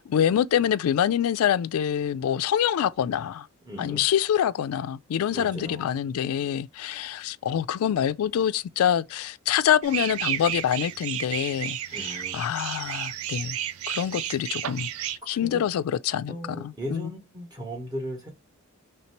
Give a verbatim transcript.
외모 때문에 불만 있는 사람들 뭐 성형하거나 아니면 음음. 시술하거나 이런 사람들이 맞아요. 많은데 어 그것 말고도 진짜 찾아보면은 방법이 많을 텐데 음. 아 네. 그런 것들이 조금 그 힘들어서 그렇지 않을까. 어 음. 예전 경험들을 생